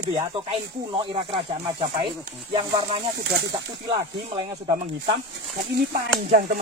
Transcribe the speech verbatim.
ya, atau kain kuno era kerajaan Majapahit yang warnanya sudah tidak putih lagi, melainkan sudah menghitam, dan ini panjang teman.